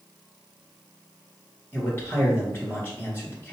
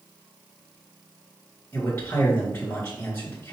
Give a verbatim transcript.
It would tire them too much, answered the